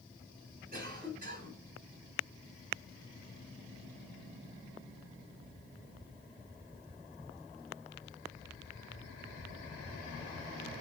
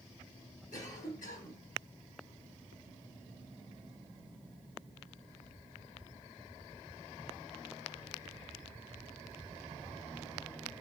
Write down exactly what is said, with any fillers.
(no speech)